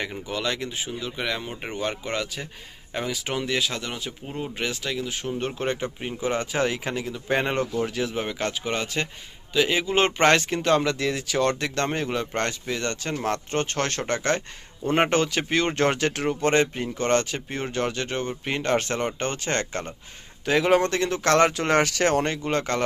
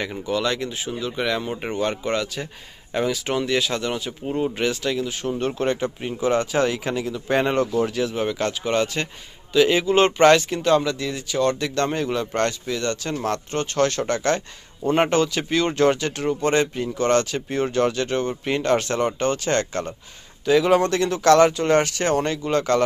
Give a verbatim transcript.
দেখেন গলায় কিন্তু সুন্দর করে এমোটের ওয়ার্ক করা আছে এবং স্টোন দিয়ে সাজানো আছে। পুরো ড্রেসটা কিন্তু সুন্দর করে একটা প্রিন্ট করা আছে আর এখানে কিন্তু প্যানেলও গর্জিয়াস ভাবে কাজ করা আছে। তো এগুলোর প্রাইস কিন্তু আমরা দিয়ে দিচ্ছি অর্ধেক দামে, এগুলোর প্রাইস পেয়ে যাচ্ছেন মাত্র ছয়শো টাকায়। ওনাটা হচ্ছে পিওর জর্জেটের উপরে প্রিন্ট করা আছে, পিওর জর্জেটের উপর প্রিন্ট, আর সালোয়ারটা হচ্ছে এক কালার। তো এগুলোর মধ্যে কিন্তু কালার চলে আসছে, অনেকগুলো কালার